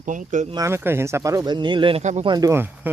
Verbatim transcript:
ผมเกิดมาไม่เคยเห็นสับปะรดแบบนี้เลยนะครับเพื่อนๆดู